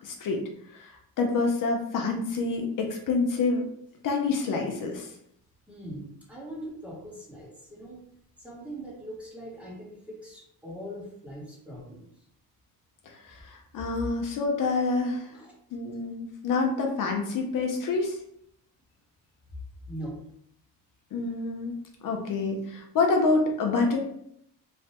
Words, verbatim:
street. That was a fancy, expensive, tiny slices. Hmm. I want a proper slice, you know, something that looks like I can fix all of life's problems. Uh, so the mm, not the fancy pastries. No. Mm, okay. What about a butter